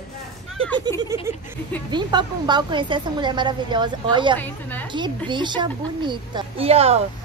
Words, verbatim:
Vim pra Pombal conhecer essa mulher maravilhosa. Olha, né? Que bicha bonita. E ó,